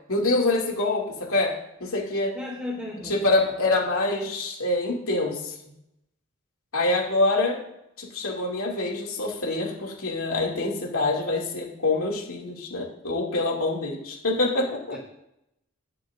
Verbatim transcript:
Meu Deus, olha esse golpe, sabe qual é? Não sei o que. Tipo, era, era mais é, intenso. Aí agora, tipo, chegou a minha vez de sofrer, porque a intensidade vai ser com meus filhos, né? Ou pela mão deles.